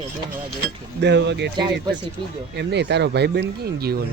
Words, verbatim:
દસ વાગે પછી પીજો એમ નહીં તારો ભાઈ બેન ક્યાં ગયો